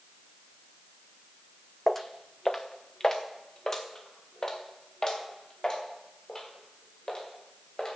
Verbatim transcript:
(no speech)